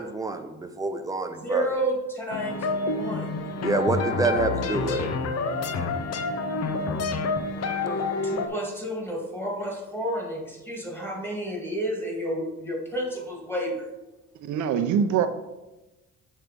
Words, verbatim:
one before we go any further. Zero times one. Yeah, what did that have to do with it? Two plus two, no, four plus four, and the excuse of how many it is, and your your principles waver. No, you brought